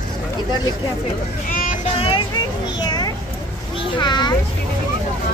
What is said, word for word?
इधर लिखे हैं फिर। And over here we have